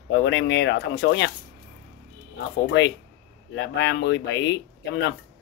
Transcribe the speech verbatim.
Rồi anh em nghe rõ thông số nha. Đó, phụ bi là ba mươi bảy chấm năm.